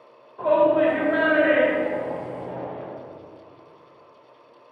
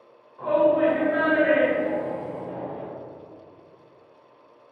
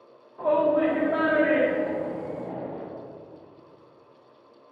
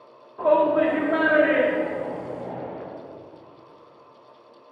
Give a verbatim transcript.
Oh, humanity!